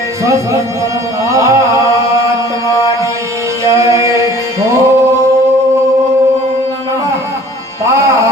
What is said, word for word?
સદગુરુનાથની જય. ઓમ નમઃ.